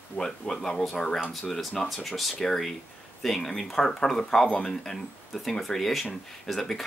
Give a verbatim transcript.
what what levels are around so that it's not such a scary thing. I mean, part part of the problem and, and the thing with radiation is that because